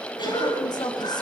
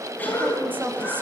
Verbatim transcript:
Self